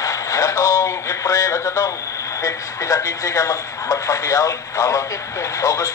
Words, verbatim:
Katong April, at itong pisa-kinsi ka mag, magpaki-out. August